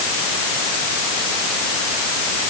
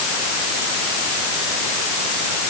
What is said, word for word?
(no speech)